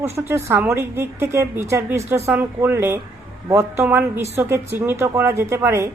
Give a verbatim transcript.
প্রশ্ন হচ্ছে, সামরিক দিক থেকে বিচার বিশ্লেষণ করলে বর্তমান বিশ্বকে চিহ্নিত করা যেতে পারে